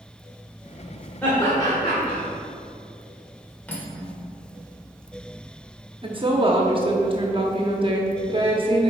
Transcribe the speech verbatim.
It's so well understood the term donkey hunting, but I've seen